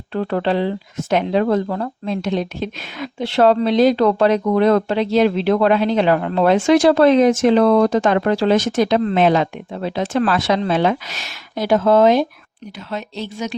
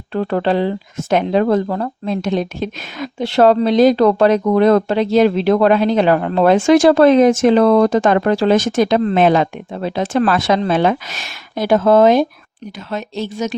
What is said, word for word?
একটু total standard বলবো না, মেন্টালিটির। তো সব মিলিয়ে একটু ওপারে ঘুরে ওপারে গিয়ে আর ভিডিও করা হয়নি, গেল আমার মোবাইল সুইচ অফ হয়ে গিয়েছিলো। তো তারপরে চলে এসেছি এটা মেলাতে, তবে এটা হচ্ছে মাসান মেলা। এটা হয় এটা হয় এক্স্যাক্টলি